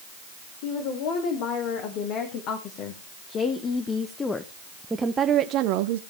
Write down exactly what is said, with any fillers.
He was a warm admirer of the American officer, J E B Stuart, the Confederate general whose